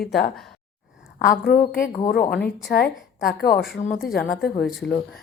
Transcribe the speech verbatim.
পিতা আগ্রহকে ঘোর অনিচ্ছায় তাকে অসম্মতি জানাতে হয়েছিল।